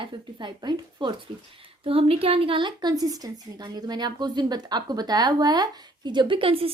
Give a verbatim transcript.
Fifty five point four three. तो हमने क्या निकालना है, कंसिस्टेंसी निकालनी है। तो मैंने आपको उस दिन बत, आपको बताया हुआ है कि जब भी कंसिस्टेंसी